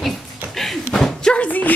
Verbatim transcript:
Jersey.